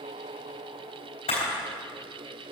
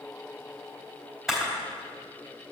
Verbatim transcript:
(no speech)